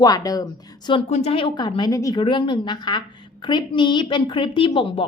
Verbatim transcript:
กว่าเดิมส่วนคุณจะให้โอกาสไหมนั่นอีกเรื่องหนึ่งนะคะคลิปนี้เป็นคลิปที่บ่งบอก